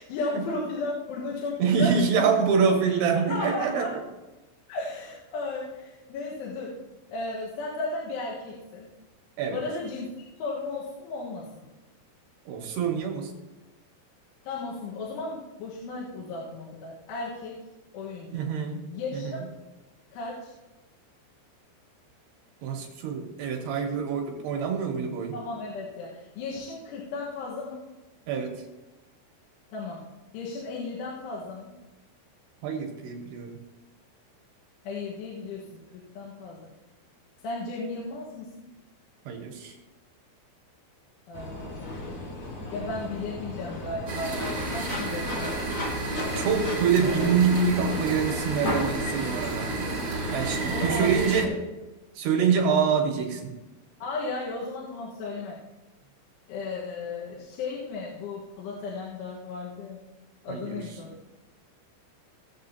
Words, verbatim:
Yan profilden burada çok güzel. Yan profilden. Neyse dur. Ee, sen zaten bir erkeksin. Evet. Arada cinsiyet sorunu olsun mu olmasın? Olsun. Niye olmasın? Tamam olsun. O zaman boşuna uzatma orada. Erkek oyuncu. Yaşın kaç? O nasıl bir soru? Evet, hayır, oynanmıyor muydu bu oyun? Tamam, evet ya. Yaşın kırktan fazla mı? Evet. Tamam. Yaşın elliden fazla mı? Hayır diye biliyorum. Hayır diye biliyorsun, kırktan fazla. Sen Cem Yılmaz mısın? Hayır. Ee, ya ben bilemeyeceğim galiba. Çok böyle bilindik bir akla gelen isimlerden birisi var. Yani şimdi söyleyince, söyleyince aa diyeceksin. Hayır hayır, o zaman tamam söyleme. Ee, şey mi, bu Polat Alemdar vardı? Adı neydi?